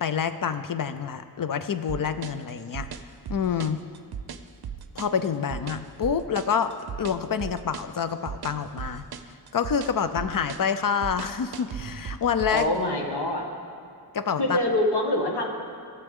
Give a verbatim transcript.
ไปแลกตังค์ที่แบงก์ละหรือว่าที่บูธแลกเงินอะไรอย่างเงี้ยอืมพอไปถึงแบงก์อ่ะปุ๊บแล้วก็ล้วงเข้าไปในกระเป๋าเจอกระเป๋าตังค์ออกมาก็คือกระเป๋าตังค์หายไปค่ะวันแรก oh my god กระเป๋าตังค์คือเจอรูปหรือว่าทำ